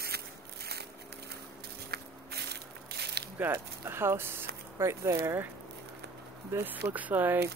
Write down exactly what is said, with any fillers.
We've got a house right there. This looks like